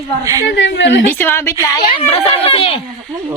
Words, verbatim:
Di sumabit lang yan, bro, sama siya.